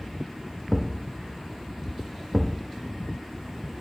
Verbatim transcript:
(no speech)